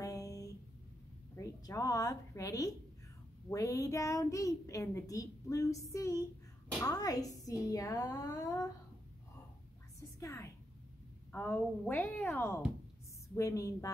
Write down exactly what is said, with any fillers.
Great job. Ready? Way down deep in the deep blue sea, I see a, what's this guy? A whale swimming by.